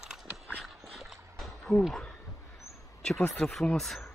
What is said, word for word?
Uh, ce păstră frumos!